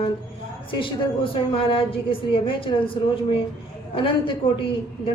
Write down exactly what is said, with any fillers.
श्री श्रीधर गोस्वामी महाराज जी के श्री अभय चरण सरोज में अनंत कोटि